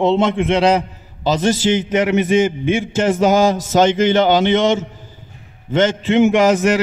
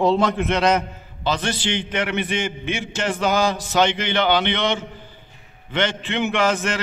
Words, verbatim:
olmak üzere aziz şehitlerimizi bir kez daha saygıyla anıyor ve tüm gazileri